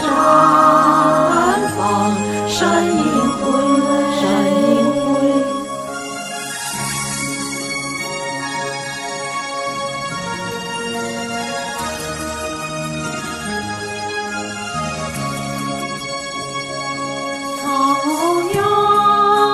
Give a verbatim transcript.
绽放，闪银辉，闪银辉。草